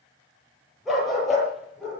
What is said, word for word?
(no speech)